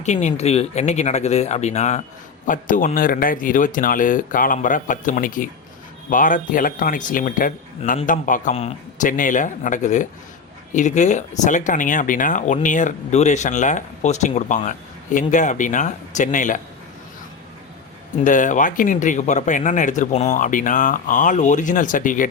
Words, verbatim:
வாக்கின் interview என்றைக்கு நடக்குது அப்படின்னா பத்து ஒன்று ரெண்டாயிரத்தி இருபத்தி நாலு காலம்பரை பத்து மணிக்கு பாரத் எலக்ட்ரானிக்ஸ் லிமிடெட் நந்தம்பாக்கம் சென்னையில் நடக்குது. இதுக்கு செலக்ட் ஆனீங்க அப்படின்னா ஒன் இயர் டியூரேஷனில் போஸ்டிங் கொடுப்பாங்க. எங்கே அப்படின்னா சென்னையில். இந்த வாக்கின் இன்டர்வியூக்கு போகிறப்ப என்னென்ன எடுத்துகிட்டு போகணும் அப்படின்னா ஆல் ஒரிஜினல் சர்டிஃபிகேட்